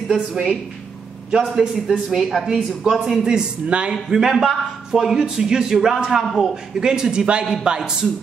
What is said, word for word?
this way. Just place it this way. At least you've gotten this nine. Remember, for you to use your round armhole, you're going to divide it by two.